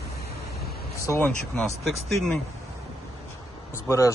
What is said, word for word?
Салончик у нас текстильний, збережений.